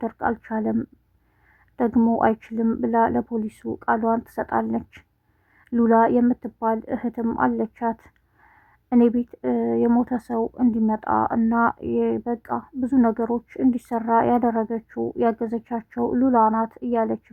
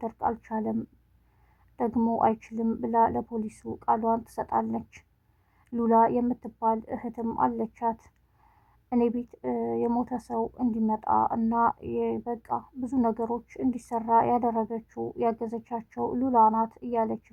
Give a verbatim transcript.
ሊያደርግ አልቻለም፣ ደግሞ አይችልም ብላ ለፖሊሱ ቃሏን ትሰጣለች። ሉላ የምትባል እህትም አለቻት። እኔ ቤት የሞተ ሰው እንዲመጣ እና በቃ ብዙ ነገሮች እንዲሰራ ያደረገችው ያገዘቻቸው ሉላ ናት እያለች